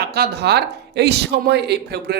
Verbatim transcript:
টাকা ধার এই সময় এই ফেব্রুয়ারি